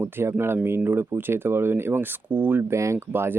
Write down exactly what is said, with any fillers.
মধ্যে আপনারা main road -এ পৌঁছে যেতে পারবেন এবং স্কুল ব্যাংক বাজার--